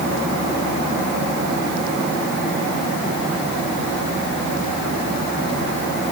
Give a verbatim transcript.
(no speech)